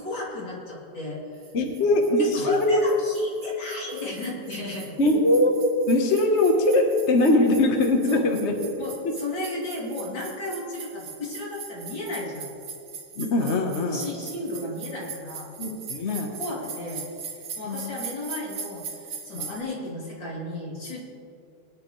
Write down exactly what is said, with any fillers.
怖くなっちゃって、ええ、え、それは効いてないってなって。ええ、後ろに落ちるって何みたいな感じだよね。もう、それでもう何回落ちるか、後ろだったら見えないじゃん。うんうんうん。し進路が見えないから、ね、怖くて、もう私は目の前のそのアナ雪の世界に集